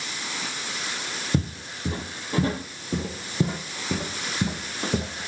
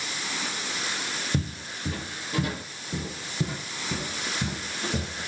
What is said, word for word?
(no speech)